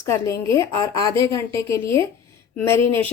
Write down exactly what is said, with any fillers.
कर लेंगे और आधे घंटे के लिए मैरिनेशन